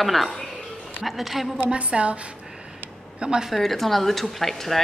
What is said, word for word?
Coming up, I'm at the table by myself. Got my food, it's on a little plate today.